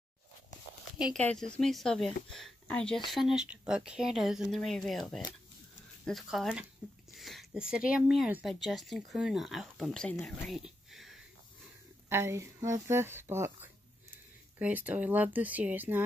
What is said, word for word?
Hey guys, it's me, Sylvia. I just finished a book. Here it is in the review of it. It's called The City of Mirrors by Justin Cruna. I hope I'm saying that right. I love this book. Great story. Love the series. Now